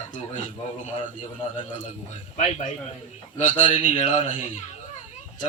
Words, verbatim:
તું કહીશ બાવળો મારા દેવના રંગ અલગ હોય બાય બાય લતારીની વેળા નહીં